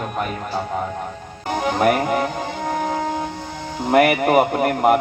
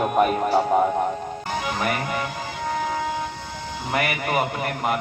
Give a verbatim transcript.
मैं मैं तो अपने माता